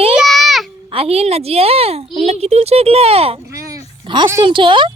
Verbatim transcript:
আহিল নাজিয়া তোমরা কি তুলছো এগুলা ঘাস তুলছো